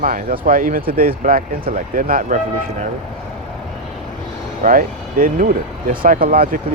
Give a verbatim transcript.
minds. That's why even today's black intellect, they're not revolutionary, right? They're neutered. They're psychologically